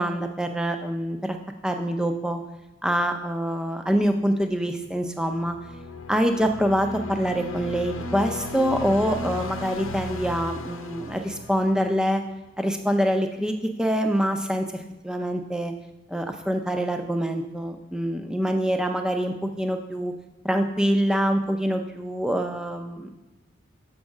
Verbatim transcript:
domanda per mhmm, per attaccarmi dopo a uhm, al mio punto di vista insomma. Hai già provato a parlare con lei di questo o, uhm, magari tendi a, mhmm, a risponderle a rispondere alle critiche, ma senza effettivamente, uhm, affrontare l'argomento, mhmm, in maniera magari un pochino più tranquilla, un pochino più, uhm